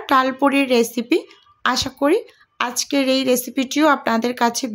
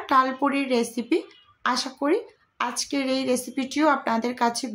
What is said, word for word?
ডালপুরির recipe. আশা করি আজকের এই রেসিপিটিও আপনাদের কাছে